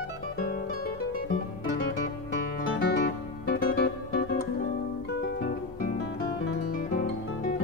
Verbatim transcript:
(no speech)